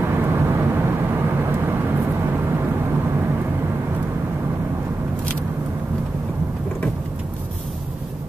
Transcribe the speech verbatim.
(no speech)